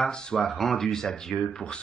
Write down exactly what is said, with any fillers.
soit rendue à Dieu pour